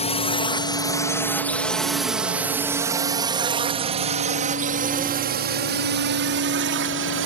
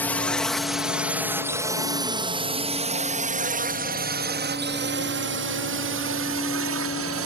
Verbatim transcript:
(no speech)